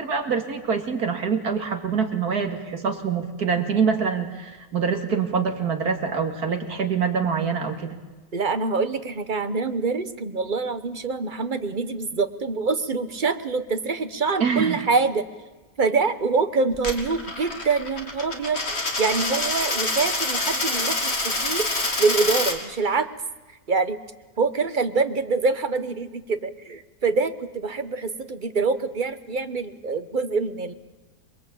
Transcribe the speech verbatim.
بقى مدرسين الكويسين كانوا حلوين قوي، حببونا في المواد وفي حصصهم وفي كده. انت مين مثلا مدرسك المفضل في المدرسه او خلاكي تحبي ماده معينه او كده؟ لا انا هقول لك، احنا كان عندنا مدرس كان والله العظيم شبه محمد هنيدي بالظبط، بأسره بشكله بتسريحه شعره بكل حاجه. فده وهو كان طيوب جدا يا نهار ابيض. يعني هو يخاف ان حد يروح يشتكيه للاداره مش العكس. يعني هو كان غلبان جدا زي محمد هنيدي كده. فده كنت بحب حصته جدا. هو كان بيعرف يعمل جزء من